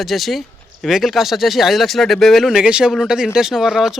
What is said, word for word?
వచ్చేసి vehicle cost వచ్చేసి ఐదు లక్షల డెబ్బై వేలు నెగోషియబుల్ ఉంటుంది. ఇంట్రెస్ట్ వారు రావచ్చు.